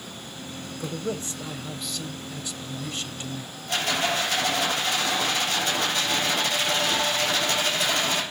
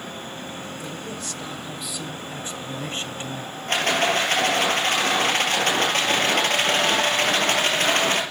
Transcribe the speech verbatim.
But it will still have some explanation to it.